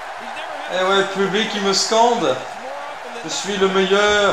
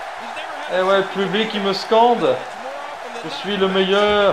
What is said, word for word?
Eh ouais, public qui me scande. Je suis le meilleur.